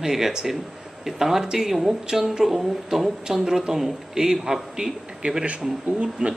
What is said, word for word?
হয়ে গেছেন যে তাঁর যে অমুকচন্দ্র অমুক তমুকচন্দ্র তমুক এই ভাবটি একেবারে সম্পূর্ণ